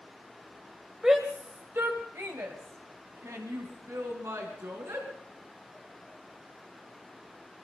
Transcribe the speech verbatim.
Mister Penis, can you fill my donut?